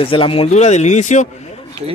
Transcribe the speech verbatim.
Desde la moldura del inicio